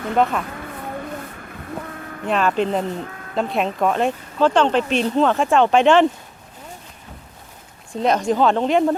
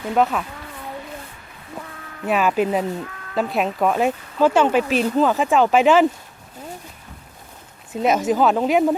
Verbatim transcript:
เห็นบ่ค่ะหญ้าเป็นนั่นน้ำแข็งเกาะเลยเขาต้องไปปีนหัวเขาเจ้าไปเดินสิแล้วสิหอดโรงเรียนบ่